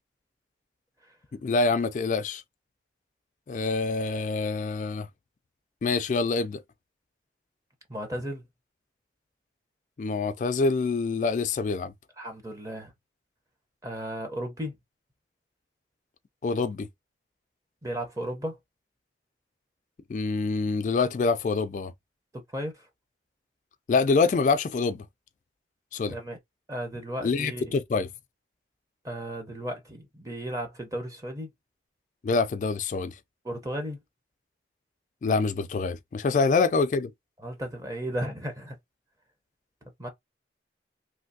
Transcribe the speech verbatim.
لا يا عم ما تقلقش. آه... ماشي يلا ابدأ. معتزل. معتزل. لا لسه بيلعب. الحمد لله. آه أوروبي. أوروبي. بيلعب في أوروبا. مم... دلوقتي بيلعب في أوروبا اه. توب فايف. لا دلوقتي ما بيلعبش في أوروبا. سوري. تمام. آه لعب في دلوقتي. التوب فايف. آه دلوقتي بيلعب في الدوري السعودي. بيلعب في الدوري السعودي. برتغالي. لا مش برتغالي، مش هسهلها لك أوي كده. قلت هتبقى ايه ده؟ طب ما